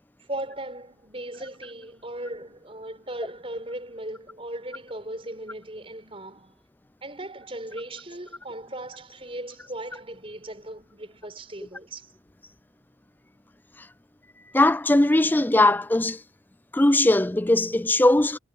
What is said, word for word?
For them, basil tea or uh, tur- turmeric milk already covers immunity and calm. And that generational contrast creates quiet debates at the breakfast tables. That generational gap is crucial because it shows